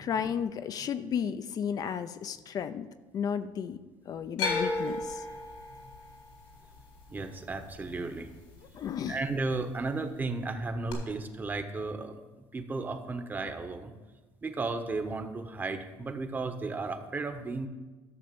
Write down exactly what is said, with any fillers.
Trying should be seen as strength, not the uh, you know weakness. Yes, absolutely. And uh, another thing I have noticed, like uh, people often cry alone because they want to hide, but because they are afraid of being